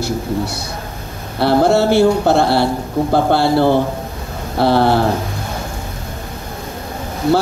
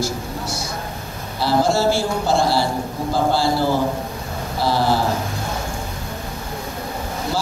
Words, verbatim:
si Chris. Uh, marami hong paraan kung paano uh,